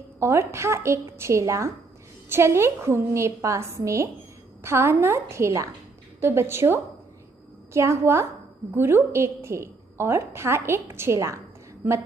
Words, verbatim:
और था एक चेला, चले घूमने पास में, था न ठेला। तो बच्चों क्या हुआ, गुरु एक थे और था एक चेला।